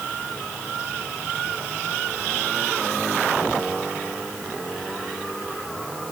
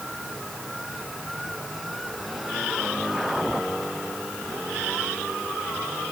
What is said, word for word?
(no speech)